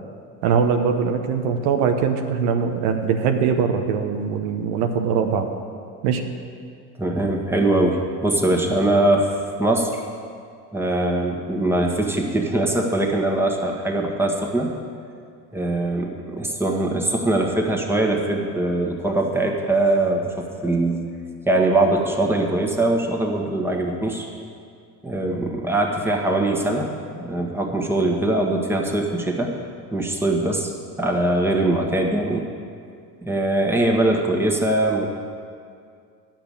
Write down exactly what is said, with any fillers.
انا هقول لك برضه الاماكن اللي انت رحتها، وبعد كده نشوف احنا م- يعني بنحب ايه بره كده، ون- وناخد اراء بعض. ماشي. تمام، حلو أوي. بص يا باشا، أنا في مصر آه، ما لفتش كتير للأسف، ولكن أنا أشهر حاجة رحتها السخنة. آه، السخنة السخنة لفتها شوية، لفيت آه، القرى بتاعتها، شفت ال... يعني بعض الشواطئ الكويسة والشواطئ برضه اللي ما عجبتنيش. آه، قعدت فيها حوالي سنة آه، بحكم شغلي وكده، قضيت فيها صيف وشتاء، مش صيف بس على غير المعتاد يعني. آه، هي بلد كويسة.